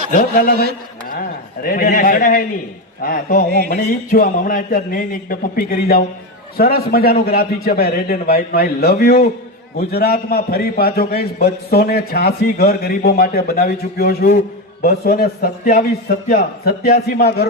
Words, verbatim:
લાલાભાઈ હા તો હું મને ઈ જ છું આમ હમણાં અત્યારે નહીં એક બે પપ્પી કરી જાઉં. સરસ મજાનું ગ્રાફિક છે ભાઈ red and white no. I love you. ગુજરાતમાં ફરી પાછો કહીશ બસો ને છ્યાસી ઘર ગરીબો માટે બનાવી ચુક્યો છું. બસો ને સત્યાવીસ સત્યા સત્યાસી માં ઘર